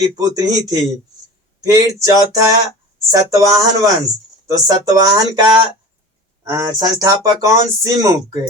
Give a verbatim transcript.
पुत्र ही थी। फिर चौथा सतवाहन वंश, तो सतवाहन का संस्थापक कौन? सिमुक।